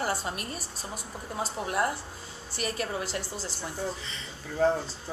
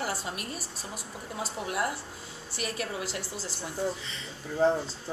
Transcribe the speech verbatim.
Las familias que somos un poquito más pobladas, sí hay que aprovechar estos descuentos. El sector privado, el sector